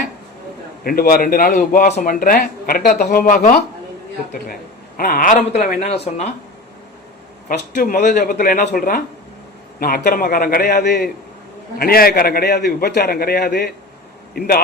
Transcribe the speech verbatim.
ரெண்டு வாரம் ரெண்டு நாள் உபவாசம் பண்ணுறேன், கரெக்டாக தசமபாகம் கொடுத்துட்றேன். ஆனால் ஆரம்பத்தில் அவன் என்னங்க சொன்னான்? ஃபஸ்ட்டு முதல் ஜபத்தில் என்ன சொல்கிறான்? நான் அக்கிரமக்காரன் கிடையாது, அநியாயக்காரன் கிடையாது, விபச்சாரம் கிடையாது, இந்த